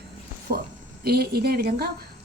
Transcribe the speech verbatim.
ఇదే విధంగా